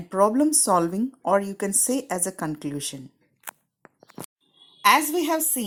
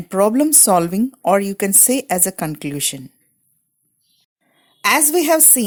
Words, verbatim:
problem solving, or you can say as a conclusion. As we have seen,